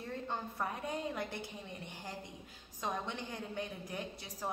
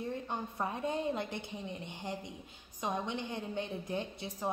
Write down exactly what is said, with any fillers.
period on Friday, like they came in heavy. So I went ahead and made a deck just so